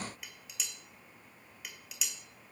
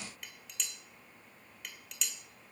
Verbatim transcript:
(no speech)